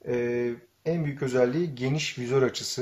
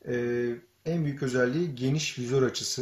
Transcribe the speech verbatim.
Ee, en büyük özelliği geniş vizör açısı.